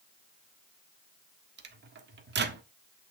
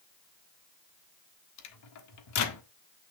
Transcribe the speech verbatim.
(no speech)